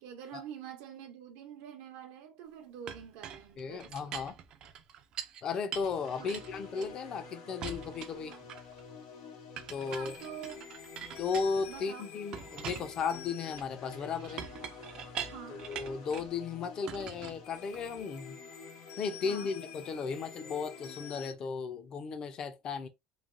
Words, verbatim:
कि अगर हम हिमाचल में दो दिन रहने वाले हैं तो फिर दो दिन का है। हाँ हाँ, अरे तो अभी प्लान कर लेते हैं ना कितने दिन, कभी कभी तो दो तीन दिन, देखो सात दिन है हमारे पास बराबर है। हाँ। तो दो दिन हिमाचल में काटेंगे हम, नहीं तीन दिन देखो, चलो हिमाचल बहुत सुंदर है तो घूमने में शायद टाइम